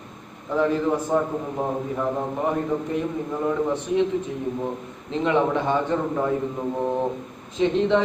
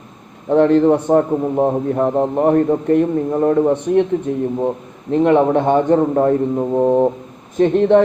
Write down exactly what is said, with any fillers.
അതാണ് ഇത് വസാക്കുമുല്ലാഹു ബിഹാദ, അള്ളാഹു ഇതൊക്കെയും നിങ്ങളോട് വസിയത്ത് ചെയ്യുമ്പോൾ നിങ്ങൾ അവിടെ ഹാജറുണ്ടായിരുന്നുവോ? ഷഹീദായി